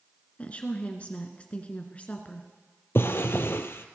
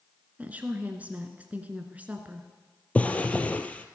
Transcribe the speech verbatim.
Bet Shoreham's next, thinking of her supper.